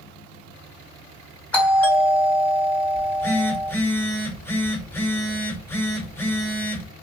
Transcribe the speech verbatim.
(no speech)